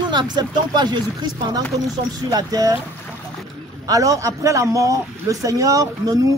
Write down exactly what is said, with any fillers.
Nous n'acceptons pas Jésus-Christ pendant que nous sommes sur la terre. Alors après la mort, le Seigneur ne nous